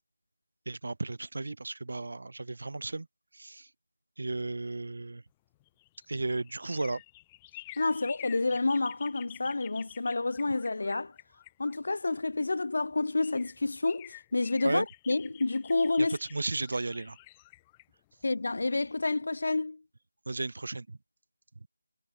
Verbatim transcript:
et je m'en rappellerai toute ma vie parce que, bah, j'avais vraiment le seum et heu et heu, du coup, voilà. Non, c'est vrai qu'il y a des événements marquants comme ça, mais bon, c'est malheureusement les aléas. En tout cas, ça me ferait plaisir de pouvoir continuer cette discussion, mais je vais devoir Ouais, y aller. Du coup, on il y a remet pas ça. de moi aussi je vais devoir y aller là. Très bien. Eh bien, écoute, à une prochaine. Vas-y, à une prochaine.